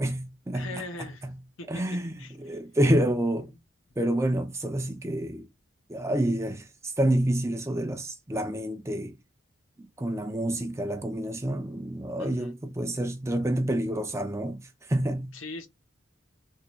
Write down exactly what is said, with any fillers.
Eh, Pero, pero bueno, pues ahora sí que, ay, es tan difícil eso de las, la mente con la música, la combinación, ay, yo Ujú. creo que puede ser de repente peligrosa, ¿no? Sí,